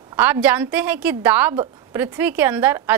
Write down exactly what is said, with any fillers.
आप जानते हैं कि दाब पृथ्वी के अंदर